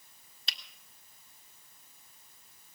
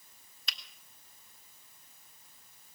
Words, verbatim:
(no speech)